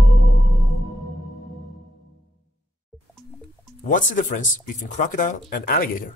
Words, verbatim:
What's the difference between crocodile and alligator?